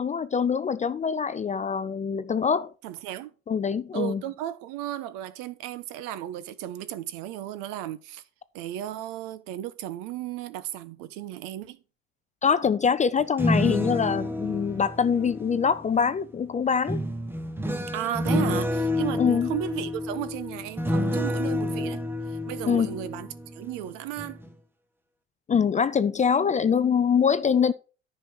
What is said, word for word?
Đúng rồi, trấu nướng mà chấm với lại, ờ, tương ớt, Chẩm chéo. tương đính, Ừ, ừm. tương ớt cũng ngon, hoặc là trên em sẽ làm mọi người sẽ chấm với chẩm chéo nhiều hơn, nó làm cái, ơ, cái nước chấm đặc sản của trên nhà em ấy. Có, chẩm chéo chị thấy trong này hình như là, ừm, bà Tân V Vlog cũng bán cũng cũng bán. À, thế hả? Nhưng mà, ừm, không Ừm. biết vị có giống ở trên nhà em không? Chắc mỗi nơi một vị đấy. Bây giờ mọi Ừm. người bán chẩm chéo nhiều dã man. Ừm, bán chẩm chéo với lại nước muối Tây Ninh.